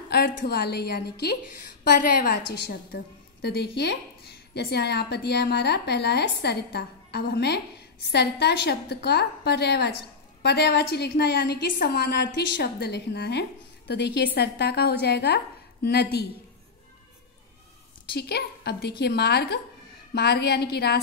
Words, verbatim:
अर्थ वाले यानी कि पर्यायवाची शब्द। तो देखिए जैसे यहाँ यहाँ पर दिया है हमारा पहला है सरिता। अब हमें सरिता शब्द का पर्यायवाची पर्यायवाची लिखना यानी कि समानार्थी शब्द लिखना है। तो देखिए सरिता का हो जाएगा नदी, ठीक है। अब देखिए मार्ग, मार्ग यानी कि रास्ता।